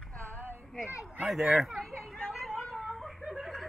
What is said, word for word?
Hi. Hi there.